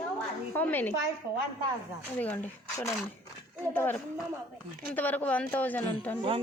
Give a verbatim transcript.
How many? ఇదిగోండి చూడండి, ఇంతవరకు ఇంతవరకు వన్ థౌజండ్ ఉంటుంది.